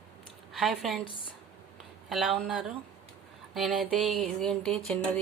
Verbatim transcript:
Hi friends, ఎలా ఉన్నారు? నేనైతే ఇదేంటి చిన్నది